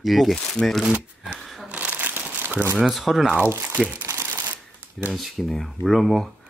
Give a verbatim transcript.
일개. 네. 그러면은 서른아홉 개. 이런 식이네요. 물론 뭐